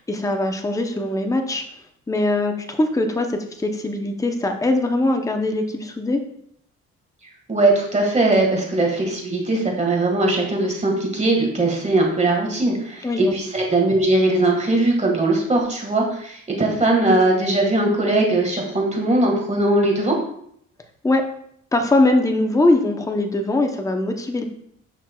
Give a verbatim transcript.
et ça va changer selon les matchs. Mais heu, tu trouves que toi, cette flexibilité, ça aide vraiment à garder l'équipe soudée? Ouais, tout à fait, parce que la flexibilité, ça permet vraiment à chacun de s'impliquer, de casser un peu la routine. Oui, je Et vois. puis ça aide à mieux gérer les imprévus, comme dans le sport, tu vois. Et ta femme a déjà vu un collègue surprendre tout le monde en prenant les devants? Ouais, parfois même des nouveaux, ils vont prendre les devants et ça va motiver